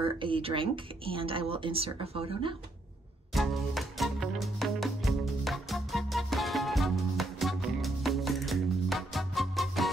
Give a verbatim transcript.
a drink, and I will insert a photo now.